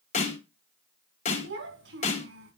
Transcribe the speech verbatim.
Your turn.